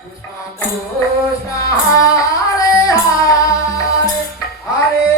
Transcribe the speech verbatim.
Krishna Krishna